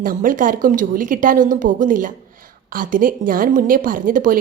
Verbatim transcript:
നമ്മൾക്കാർക്കും ജോലി കിട്ടാനൊന്നും പോകുന്നില്ല. അതിന് ഞാൻ മുന്നേ പറഞ്ഞതുപോലെ